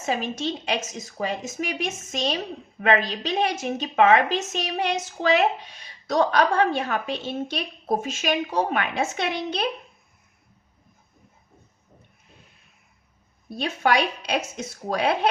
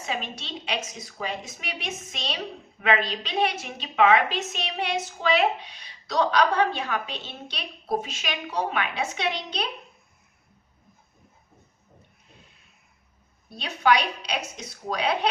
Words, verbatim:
Seventeen x square, इसमें भी same variable है जिनकी पावर भी सेम है स्क्वायर। तो अब हम यहाँ पे इनके कोफिशिएंट को माइनस करेंगे। ये फाइव एक्स स्क्वायर है